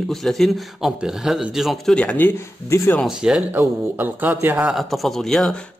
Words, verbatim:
وثلاثين أمبير. هذا الديجونكتور يعني ديفيرونسيال أو القاطعة التفاضلية